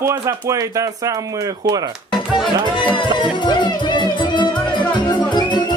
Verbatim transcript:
Após apoi dansăm hora. Da?